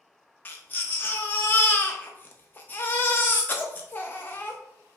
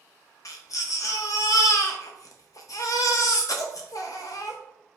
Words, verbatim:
(no speech)